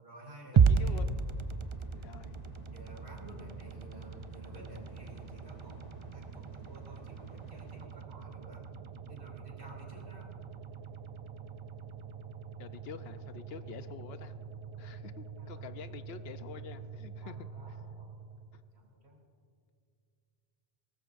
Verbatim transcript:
Rồi hai nữa Chí Thiên Quân. Rồi. Giờ là rap lúc này thì là quyết định nghe thì các họ tại một thua tôi chỉ có chơi thì không các họ được là nên là mình chào đi trước đó. Chào đi trước hả? Sao đi trước dễ thua quá ta? Có cảm giác đi trước dễ thua nha.